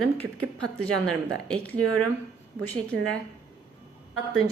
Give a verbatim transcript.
Küp küp patlıcanlarımı da ekliyorum. Bu şekilde. Patlıcan